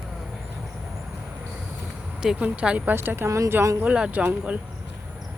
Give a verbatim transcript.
দেখুন চারিপাশটা কেমন জঙ্গল আর জঙ্গল।